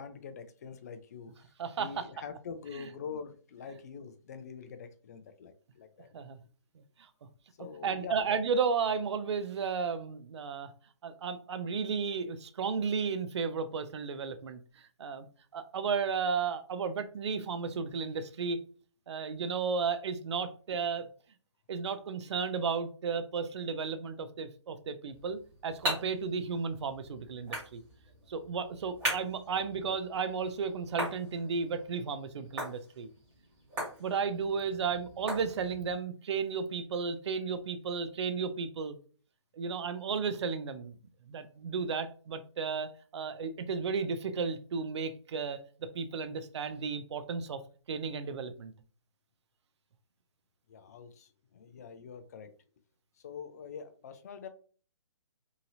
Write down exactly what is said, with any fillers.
can't get experience like you. We have to go, grow like you, then we will get experience that like like that. So and uh, yeah, and you know I'm always um, uh, I'm I'm really strongly in favor of personal development. Um uh, our uh, our veterinary pharmaceutical industry, uh, you know, uh, is not uh, is not concerned about uh, personal development of their of their people as compared to the human pharmaceutical industry. So what? So I'm I'm because I'm also a consultant in the veterinary pharmaceutical industry. What I do is I'm always telling them, train your people, train your people, train your people. You know, I'm always telling them that do that, but uh, uh, it it is very difficult to make uh, the people understand the importance of training and development. yeah, also, yeah, you are correct. So uh, yeah, personal